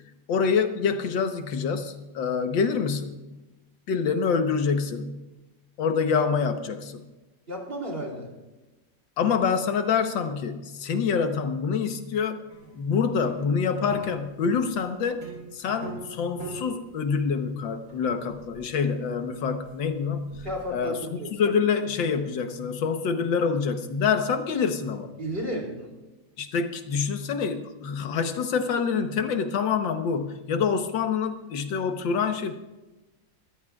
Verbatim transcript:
Orayı yakacağız, yıkacağız. Ee, gelir misin? Birilerini öldüreceksin. Orada yağma yapacaksın. Yapmam herhalde. Ama ben sana dersem ki seni yaratan bunu istiyor. Burada bunu yaparken ölürsen de sen sonsuz ödülle mülakatla şeyle e, müfak neydi lan? E, sonsuz ödülle şey yapacaksın. Sonsuz ödüller alacaksın dersem gelirsin ama. Gelirim. İşte düşünsene Haçlı seferlerin temeli tamamen bu. Ya da Osmanlı'nın işte o Turan şey